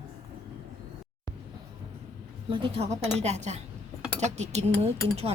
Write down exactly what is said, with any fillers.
มาที่เขาก็ปริดาจ้ะจักจิกินมื้อกินช้อน